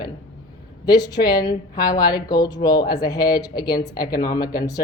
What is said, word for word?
This trend highlighted gold's role as a hedge against economic uncertainty.